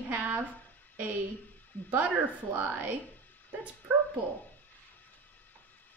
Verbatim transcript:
have a butterfly that's purple.